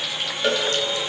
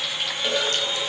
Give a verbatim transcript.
(no speech)